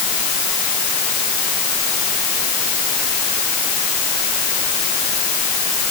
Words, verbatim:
(no speech)